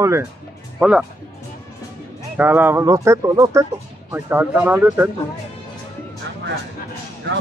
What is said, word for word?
Hola, hola. Los tetos, los tetos. Ahí está el canal de tetos.